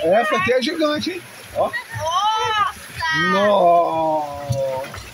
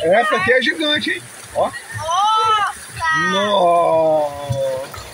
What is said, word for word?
Essa aqui é gigante, hein? Ó. Nossa! Nossa!